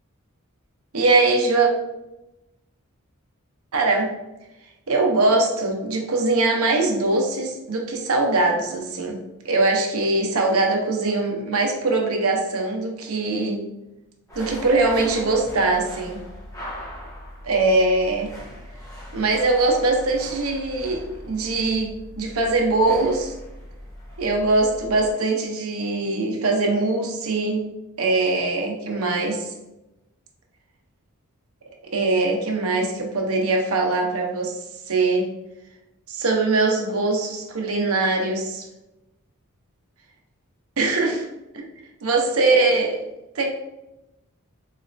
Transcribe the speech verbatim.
E aí, Joana, eu gosto de cozinhar mais doces do que salgados, assim. Eu acho que salgado eu cozinho mais por obrigação do que do que por realmente gostar, assim. É, Mas eu gosto bastante de, de, de fazer bolos. Eu gosto bastante de fazer mousse. É... Que mais? É... Que mais que eu poderia falar para você sobre meus gostos culinários? Você tem.